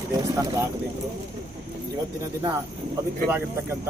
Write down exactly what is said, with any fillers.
ದೇವಸ್ಥಾನದ ಆಗಲಿಗಳು ಇವತ್ತಿನ ದಿನ ಪವಿತ್ರವಾಗಿರ್ತಕ್ಕಂಥ